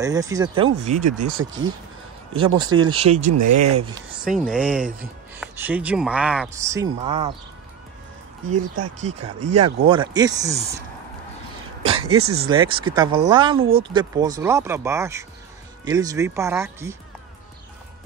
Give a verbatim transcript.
Eu já fiz até um vídeo desse aqui. Eu já mostrei ele cheio de neve, sem neve, cheio de mato, sem mato. E ele tá aqui, cara. E agora, esses esses leques que tava lá no outro depósito, lá pra baixo, eles veio parar aqui.